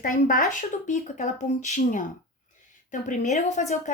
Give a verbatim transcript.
tá embaixo do bico, aquela pontinha, ó. Então, primeiro eu vou fazer o